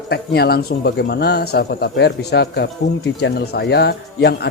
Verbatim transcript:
prakteknya langsung bagaimana, sahabat A P R bisa gabung di channel saya yang